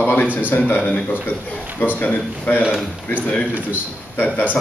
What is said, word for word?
Valitsin sen tähden, koska, koska nyt Päijälän kristillinen yhdistys täyttää